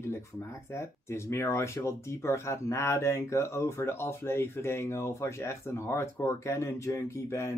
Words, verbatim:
vermaakt hebt. Het is meer als je wat dieper gaat nadenken over de afleveringen, of als je echt een hardcore Canon junkie bent